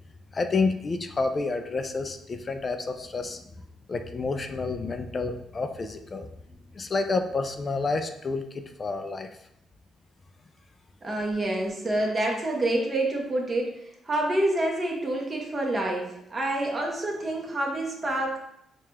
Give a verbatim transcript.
I think each hobby addresses different types of stress, like emotional, mental, or physical. It's like a personalized toolkit for our life. Uh, yes, uh, that's a great way to put it. Hobbies as a toolkit for life. I also think hobbies spark